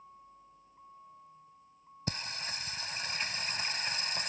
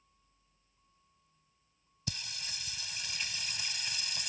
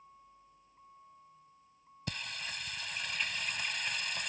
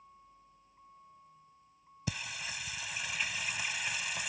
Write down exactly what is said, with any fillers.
(no speech)